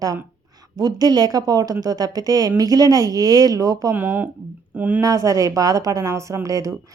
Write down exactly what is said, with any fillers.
ఉంటాం. బుద్ధి లేకపోవడంతో తప్పితే మిగిలిన ఏ లోపము ఉన్నా సరే బాధపడనవసరం లేదు.